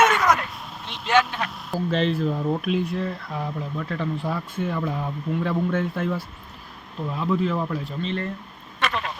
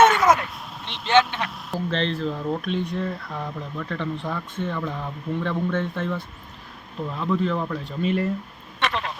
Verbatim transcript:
Guys રોટલી છે, આ આપણે બટેટાનું શાક છે, આપણે ભૂંગરા ભૂંગરા આવ્યા છે, તો આ બધું એવું આપણે જમી લઈએ.